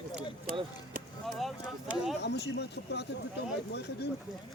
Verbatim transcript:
Als iemand gepraat heeft met hem, wat mooi gaat doen.